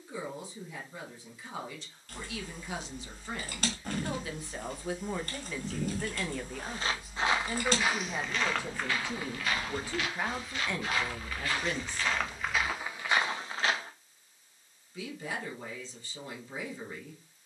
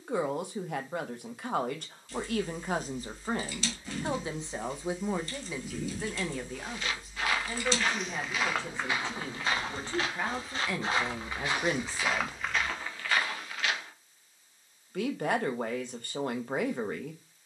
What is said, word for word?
Girls who had brothers in college, or even cousins or friends, held themselves with more dignity than any of the others, and those who had relatives and teens were too proud for anything, as Brenda said. Be better ways of showing bravery.